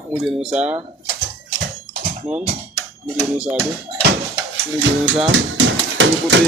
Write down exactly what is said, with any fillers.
Mwen nou ça. Bon, mwen nou ça. Mwen nou ça.